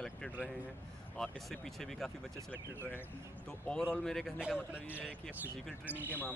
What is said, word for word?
Selected रहे हैं और इससे पीछे भी काफ़ी बच्चे सिलेक्टेड रहे हैं। तो ओवरऑल मेरे कहने का मतलब ये है कि फिजिकल ट्रेनिंग के मामले